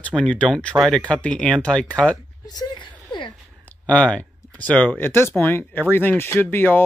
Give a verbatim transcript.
when you don't try to cut the anti-cut. You said it cut there. All right. So at this point, everything should be all